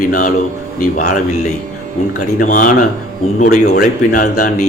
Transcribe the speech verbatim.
உழைப்பினாலோ நீ வாழவில்லை. உன் கடினமான உன்னுடைய உழைப்பினால் தான் நீ